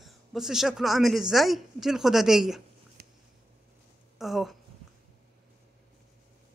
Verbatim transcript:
بصي شكله عامل ازاي. دي الخداديه اهو.